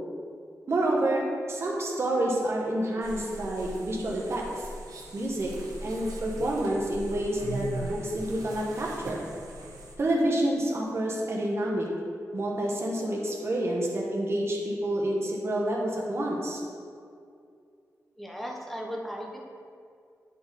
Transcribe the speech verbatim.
Moreover, some stories are enhanced by visual effects, music, and performance in ways that hooks into talent capture. Television offers a dynamic, multi-sensory experience that engage people in several levels at once. Yes, I would argue.